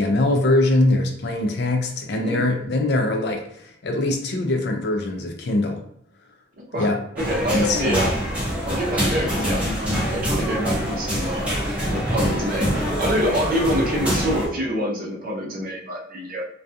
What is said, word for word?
M L version, there's plain text, and there then there are like at least two different versions of Kindle. Wow. Yeah. Okay, I can see it. I'll give that a go. Yeah. I'll try to go back to the public domain. I know that even on the Kindle, saw a few of the ones in the public domain, like the uh,